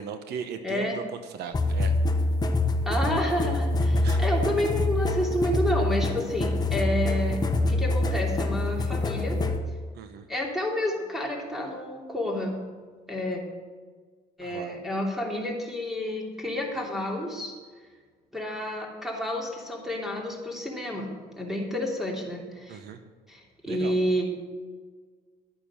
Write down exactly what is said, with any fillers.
Não, porque E T é meu É. ponto fraco. É. Ah, é, eu também não assisto muito não, mas tipo assim, é, o que que acontece? É uma família, Uhum. é até o mesmo cara que tá no Corra. É, Aham. é, é uma família que cria cavalos para cavalos que são treinados para o cinema. É bem interessante, né? Uhum. Legal. E